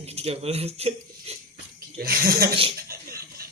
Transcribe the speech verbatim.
tiga belas